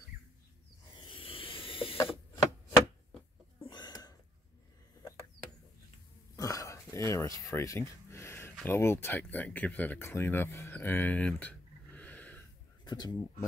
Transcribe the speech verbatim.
The air is freezing, but I will take that, give that a clean up, and put some